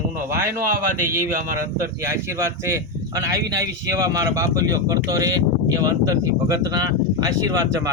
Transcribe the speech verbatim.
હું વાય નો આવવા દે એવી અમારા અંતરથી આશીર્વાદ છે અને આવીને આવી સેવા મારા બાપલીઓ કરતો રહે એવા અંતરથી ભગતના આશીર્વાદ છે.